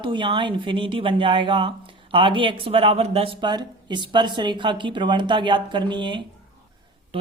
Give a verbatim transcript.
तो यहाँ इन्फिनिटी बन जाएगा। आगे x बराबर दस पर स्पर्श रेखा की प्रवणता ज्ञात करनी है।